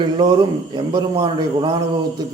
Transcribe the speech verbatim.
எல்லோரும் எம்பெருமானுடைய குணானுபவத்துக்கு